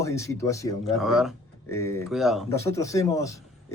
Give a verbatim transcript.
En situación, Garde. A ver, eh, cuidado. Nosotros hemos